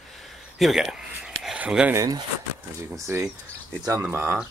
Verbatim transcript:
Here we go. I'm going in, as you can see, it's on the mark.